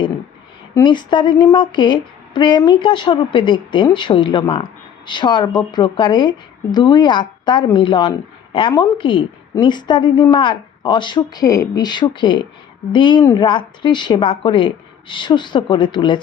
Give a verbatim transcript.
নিস্তারিণী মাকে প্রেমিকা স্বরূপে দেখতেন শৈলমা। সর্বপ্রকারে দুই আত্মার মিলন, এমনকি নিস্তারিণী মার অসুখে বিসুখে দিন রাত্রি সেবা করে সুস্থ করে তুলেছে।